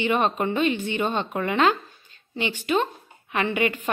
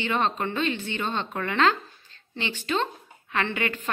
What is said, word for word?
Zero ಹಾಕ್ಕೊಂಡು ಇಲ್ಲಿ zero ಹಾಕ್ಕೊಳ್ಳೋಣ. Next hundred